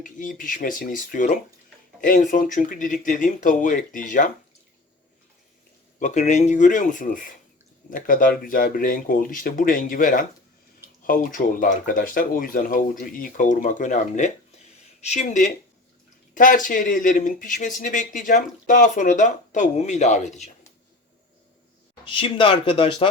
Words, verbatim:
İyi pişmesini istiyorum. En son çünkü didiklediğim tavuğu ekleyeceğim. Bakın rengi görüyor musunuz? Ne kadar güzel bir renk oldu. İşte bu rengi veren havuç oldu arkadaşlar. O yüzden havucu iyi kavurmak önemli. Şimdi tel şehriyelerimiin pişmesini bekleyeceğim. Daha sonra da tavuğumu ilave edeceğim. Şimdi arkadaşlar